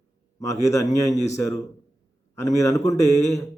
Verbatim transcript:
మాకేదో అన్యాయం చేశారు అని మీరు అనుకుంటే